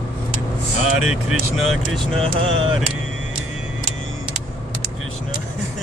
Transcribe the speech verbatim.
Hare Krishna, Krishna Hare Krishna.